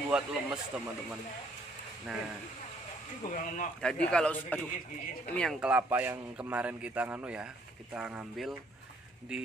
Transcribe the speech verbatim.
buat lemes teman-teman. Nah, jadi kalau aduh, ini yang kelapa yang kemarin kita nganu ya, kita ngambil di